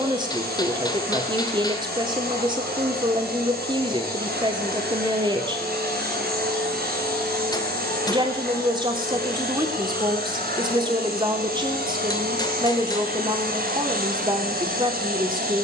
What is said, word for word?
honestly thought I put my duty in expressing my disapproval and in refusing to be present at the marriage. The gentleman who has just stepped into the witness box is Mister Alexander Chinston, manager of the London Colonies Bank in Rugby Street.